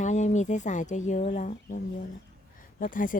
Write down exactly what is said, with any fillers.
ยังมีสายๆจะเยอะแล้วเริ่มเยอะแล้วเราทายเสร็จ